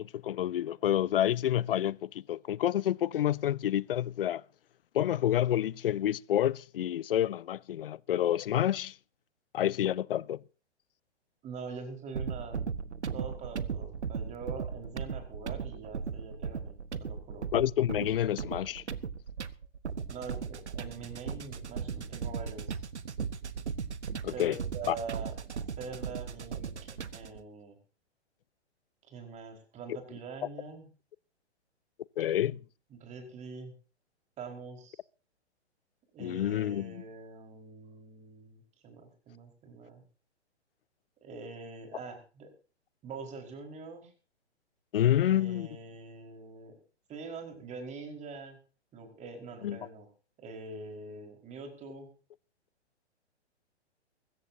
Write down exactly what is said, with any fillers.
mucho con los videojuegos. Ahí sí me falla un poquito. Con cosas un poco más tranquilitas, o sea, ponme a jugar boliche en Wii Sports y soy una máquina, pero Smash, ahí sí ya no tanto. No, yo sí soy una... todo para todo. O sea, yo enseño a jugar y ya sé, ya te gané. Te lo juro. ¿Cuál es tu main en Smash? No, en mi main en Smash tengo varios. Ok, va. Zelda, eh, ¿quién más? Planta Piraña. Ok. Ridley, Samus. Mm. Eh, ¿Qué más? ¿Qué más? ¿Qué más? Eh, ah, Bowser junior Mm. Eh, sí, no, Greninja. Lu- eh, no, no, no. no. Eh, Mewtwo.